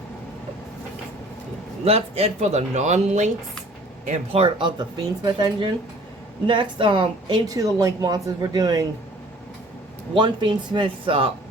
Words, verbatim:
That's it for the non-links and part of the Fiendsmith engine. Next, um, into the link monsters, we're doing one Fiendsmith's uh,